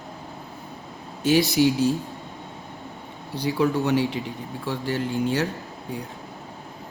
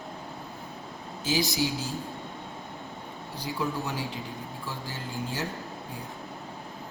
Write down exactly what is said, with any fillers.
A C D is equal to one hundred eighty degree because they are linear pair.